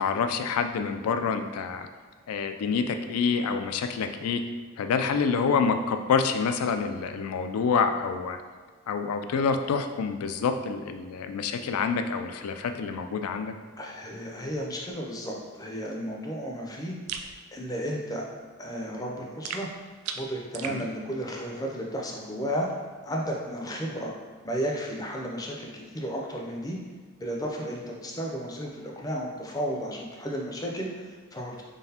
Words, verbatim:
تعرّفش حد من برّه أنت آآ دنيتك إيه أو مشاكلك إيه، فده الحل اللي هو ما تكبّرش مثلًا ال الموضوع أو أو أو تقدر تحكُم بالضبط ال ال المشاكل عندك أو الخلافات اللي موجودة عندك؟ هي هي مش كده بالضبط، هي الموضوع وما فيه إن أنت آآ رب الأسرة مُدرك تمامًا تمام. لكل الخلافات اللي بتحصل جواها، عندك من الخبرة ما يكفي لحل مشاكل كتير وأكتر من دي، بالإضافة لأنت بتستخدم وسيلة الإقناع والتفاوض عشان تحل المشاكل، فما